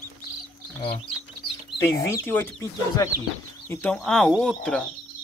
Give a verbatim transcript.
Ó, tem vinte e oito pintinhos aqui. Então a outra